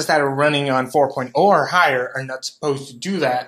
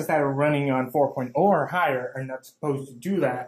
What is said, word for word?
that are running on four point oh or higher are not supposed to do that.